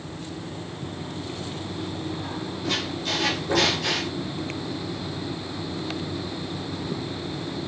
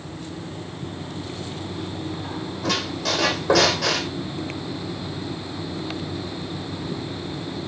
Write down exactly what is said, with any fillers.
(no speech)